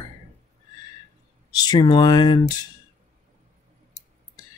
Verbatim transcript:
streamlined.